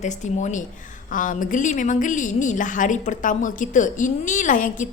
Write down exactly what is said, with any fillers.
testimoni. Ha, geli memang geli. Inilah hari pertama kita. Inilah yang kita